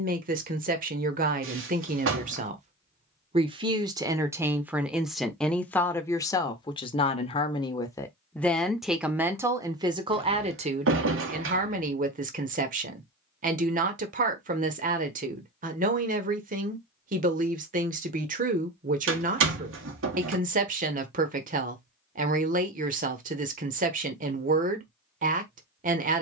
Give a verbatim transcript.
Make this conception your guide in thinking of yourself. Refuse to entertain for an instant any thought of yourself which is not in harmony with it. Then take a mental and physical attitude in harmony with this conception, and do not depart from this attitude. Uh, knowing everything, he believes things to be true which are not true. A conception of perfect health, and relate yourself to this conception in word, act, and attitude.